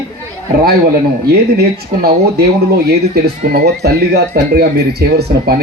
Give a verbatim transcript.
రాయవలను. ఏది నేర్చుకున్నావో, దేవుడిలో ఏది తెలుసుకున్నావో తల్లిగా తండ్రిగా మీరు చేయవలసిన పని